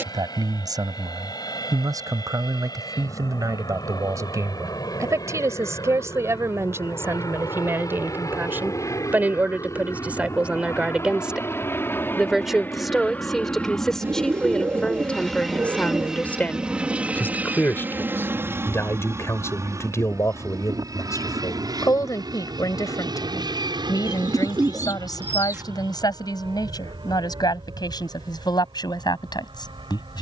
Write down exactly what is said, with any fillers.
That mean son of mine. He must come prowling like a thief in the night about the walls of Gamewell. Epictetus has scarcely ever mentioned the sentiment of humanity and compassion, but in order to put his disciples on their guard against it. The virtue of the Stoics seems to consist chiefly in a firm temper and a sound understanding. 'Tis the clearest truth, and I do counsel you to deal lawfully in it, Master Frodo. Cold and heat were indifferent to him. Meat and drink he sought as supplies to the necessities of nature, not as gratifications of his voluptuous appetites.